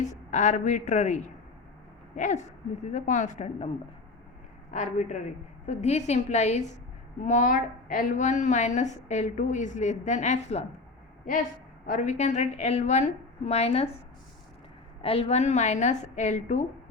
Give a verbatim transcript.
is arbitrary. Yes, this is a constant number. Arbitrary. So this implies mod L one minus L two is less than epsilon. Yes, or we can write L one minus L one minus L two